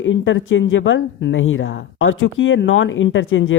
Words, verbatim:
Interchangeable नहीं रहा। और चूंकि ये नॉन इंटरचेंजेबल